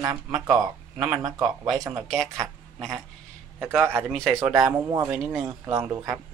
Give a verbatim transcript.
น้ำมะกอกน้ำมันมะกอกไว้สำหรับแก้ขัดนะฮะแล้วก็อาจจะมีใส่โซดามั่วๆไปนิดนึงลองดูครับ